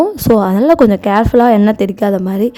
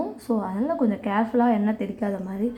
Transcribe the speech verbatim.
so அதனால் கொஞ்சம் கேர்ஃபுல்லாக எண்ணெய் தெரிக்காத மாதிரி